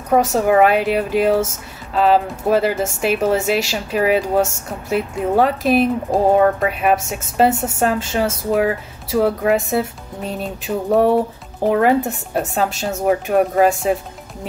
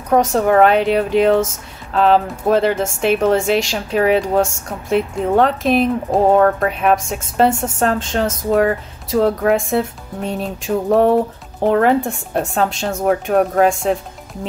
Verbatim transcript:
across a variety of deals, um, whether the stabilization period was completely locking or perhaps expense assumptions were too aggressive, meaning too low, or rent assumptions were too aggressive,